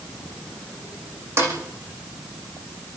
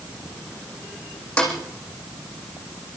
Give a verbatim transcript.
(no speech)